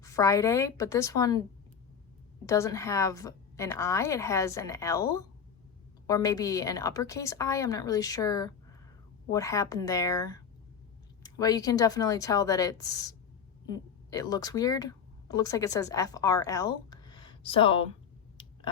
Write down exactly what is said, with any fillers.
Friday, but this one doesn't have an I, it has an L, or maybe an uppercase I. I'm not really sure what happened there, but you can definitely tell that it's, it looks weird. It looks like it says F R L, so